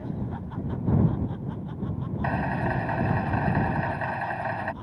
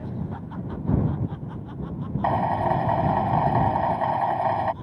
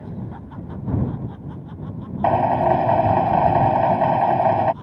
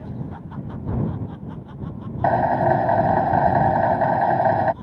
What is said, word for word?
(no speech)